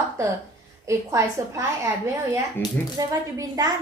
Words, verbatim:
doctor is quite surprised as well, yeah. Mm-hmm. So what you been done?